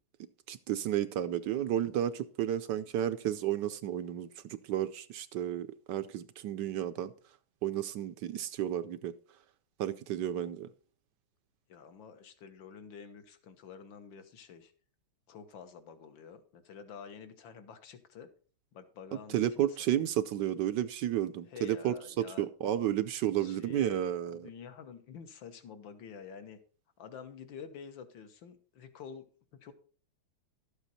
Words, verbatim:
kitlesine hitap ediyor. LoL daha çok böyle sanki herkes oynasın oyunumuz. Çocuklar işte herkes bütün dünyadan oynasın diye istiyorlar gibi hareket ediyor bence. Ya ama işte LoL'ün de en büyük sıkıntılarından birisi şey. Çok fazla bug oluyor. Mesela daha yeni bir tane bug çıktı. Bak bug'ı Abi anlatayım teleport şey sana. mi satılıyordu? Öyle bir şey gördüm. He Teleport ya satıyor. ya Abi öyle bir şey olabilir mi şeyin ya? dünyanın en saçma bug'ı ya. Yani adam gidiyor base atıyorsun. Recall çok